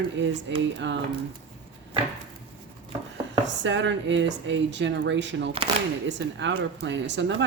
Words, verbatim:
is a um, Saturn is a generational planet. It's an outer planet. So nobody